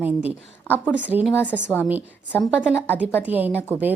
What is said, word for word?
అప్పుడు శ్రీనివాస స్వామి సంపదల అధిపతి అయిన కుబేరు